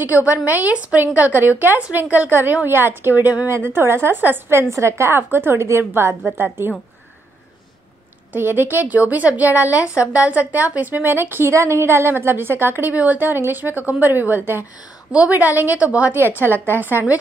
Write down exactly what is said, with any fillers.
के ऊपर मैं ये स्प्रिंकल कर रही हूँ। क्या स्प्रिंकल कर रही हूँ ये आज के वीडियो में मैंने थोड़ा सा सस्पेंस रखा है, आपको थोड़ी देर बाद बताती हूँ। तो ये देखिए जो भी सब्जियां डालना है सब डाल सकते हैं आप। इसमें मैंने खीरा नहीं डाला है, मतलब जिसे काकड़ी भी बोलते हैं और इंग्लिश में ककम्बर भी बोलते हैं, वो भी डालेंगे तो बहुत ही अच्छा लगता है सैंडविच।